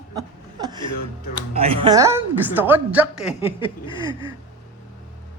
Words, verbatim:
Ayan, gusto ko Jack eh.